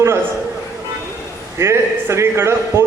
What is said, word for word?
हे सगळीकडे